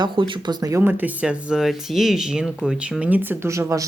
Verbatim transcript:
Я хочу познайомитися з цією жінкою, чи мені це дуже важливо.